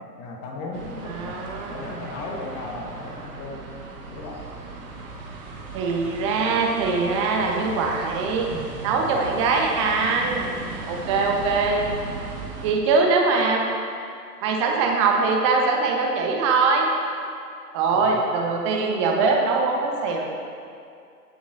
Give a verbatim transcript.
là ta muốn nói vậy là thì ra thì ra là như vậy, nấu cho bạn gái ăn. Ok ok. Thì chứ nếu mà mày sẵn sàng học thì tao sẵn sàng tao chỉ thôi. Rồi lần đầu tiên vào bếp nấu món bánh xèo